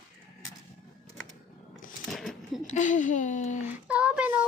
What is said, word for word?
Ama ben